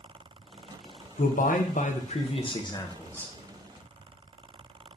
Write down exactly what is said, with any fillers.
To abide by the previous examples.